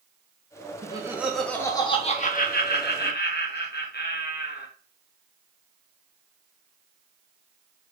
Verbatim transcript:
(no speech)